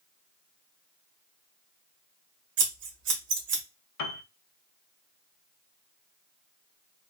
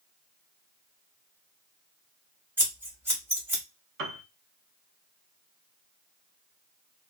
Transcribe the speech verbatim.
(no speech)